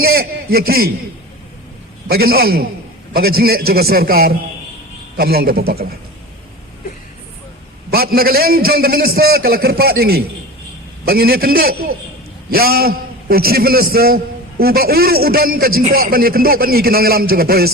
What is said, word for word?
yaki bagin ong bagajingne juga sarkar kamlong ga papakala bat nagaleng jong minister kala kerpa dingi bangini kendu ya u chief minister uba uru udan ka jingkwa bani kendu bani kinang lam juga boys